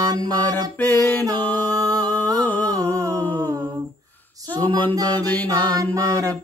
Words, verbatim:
நான் மறப்பேனோ சுமந்ததை நான் மறப்பேனோ